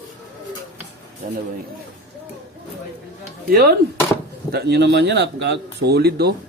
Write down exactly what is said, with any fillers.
Yan na ba yun? Yun! Kita nyo naman yan, napaka-solid oh.